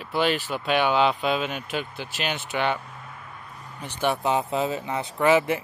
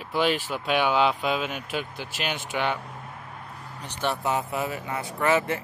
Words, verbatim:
police lapel off of it and took the chin strap and stuff off of it, and I scrubbed it.